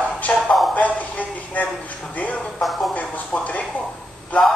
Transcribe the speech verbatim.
Če pa v petih letih ne bi študiral, bi pa tako, kot je gospod rekel,